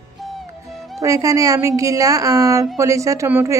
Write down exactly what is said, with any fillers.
তো এখানে আমি গিলা আর কলিজা টমেটো